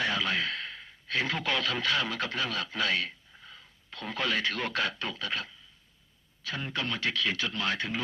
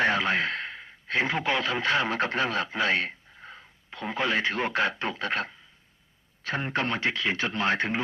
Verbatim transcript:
แต่อะไรเห็นผู้กองทำท่าเหมือนกับนั่งหลับในผมก็เลยถือโอกาสปลุกนะครับฉันกำลังจะเขียนจดหมายถึง